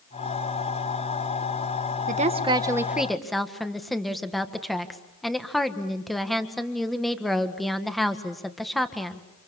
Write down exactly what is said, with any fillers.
The dust gradually freed itself from the cinders about the tracks, and it hardened into a handsome, newly made road beyond the houses of the shop hand.